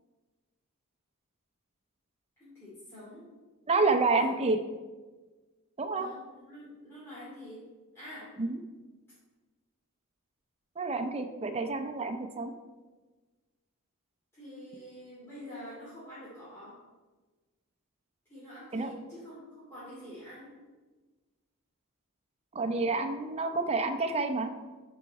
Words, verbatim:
Nó là loài ăn thịt, đúng không? Ừ. Nó là ăn thịt, vậy tại sao nó lại ăn thịt sống? Thì nó còn gì để ăn, nó có thể ăn trái cây mà.